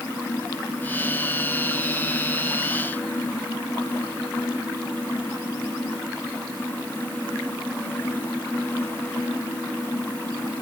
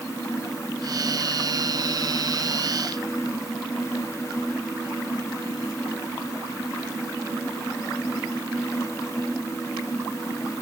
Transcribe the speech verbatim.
(no speech)